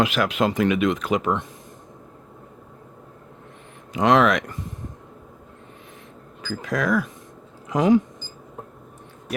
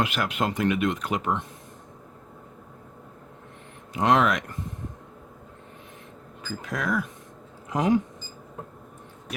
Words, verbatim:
Must have something to do with Clipper. All right. Prepare. Home.